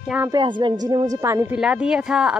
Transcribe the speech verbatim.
यहाँ पे हस्बैंड जी ने मुझे पानी पिला दिया था।